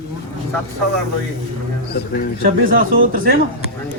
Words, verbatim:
ਸੱਤ ਸੌ ਕਰ ਦੋ ਜੀ। ਛੱਬੀ ਸੱਤ ਸੌ ਤਰਸੇਮ।